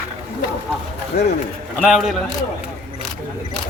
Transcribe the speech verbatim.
அண்ணா எப்படி இல்லை